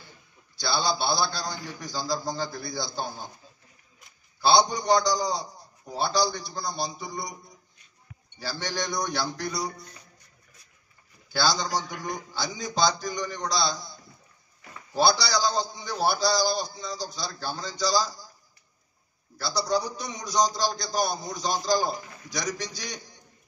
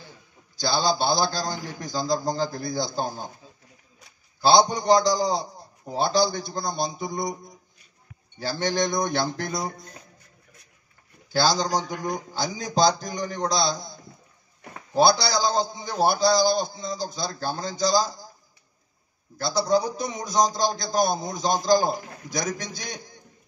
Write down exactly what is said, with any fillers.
చాలా బాధాకరం అని చెప్పి సందర్భంగా తెలియజేస్తా ఉన్నాం. కాపుల కోటాలో ఓటాలు తెచ్చుకున్న మంత్రులు, ఎమ్మెల్యేలు, ఎంపీలు, కేంద్ర మంత్రులు అన్ని పార్టీల్లోని కూడా కోటా ఎలా వస్తుంది ఓటా ఎలా వస్తుంది అనేది ఒకసారి గమనించాలా. గత ప్రభుత్వం మూడు సంవత్సరాల క్రితం మూడు సంవత్సరాలు జరిపించి